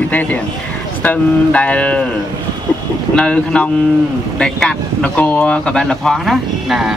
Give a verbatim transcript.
thế thì từng đại nơi không để cắt nó cô các bạn là phó đó nè